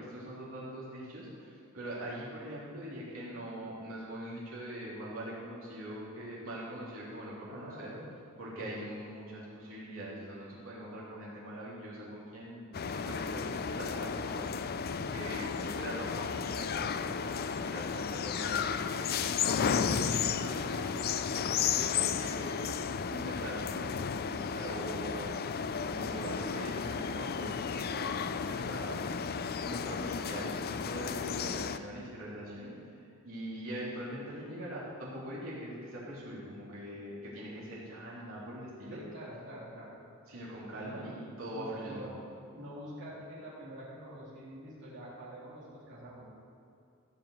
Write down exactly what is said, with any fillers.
Estos son los dos dichos, pero ahí, por ejemplo, diría que no, no es bueno el dicho de más vale conocido que, malo conocido que bueno por conocer, porque hay muchas posibilidades, o sea, uno se puede encontrar con gente maravillosa con quien conectar mucho la sangre, que siempre han logrado muchas cosas gracias a la amistad, y hay otros que de pronto tendrán una influencia o cosas que ellos mismos quizá muy familiares dentro de sus conversaciones y relaciones y, y eventualmente eso llegará. Tampoco diría que, que se apresure, como que, que tiene que ser ya ni nada por el estilo, Sí, claro, claro, claro. sino con calma y todo va No, fluyendo. no, no buscar que la primera que conozca y listo, ya cuadremos, nos casamos.